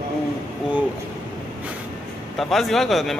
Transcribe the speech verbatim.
O, o... Tá vazio agora, né?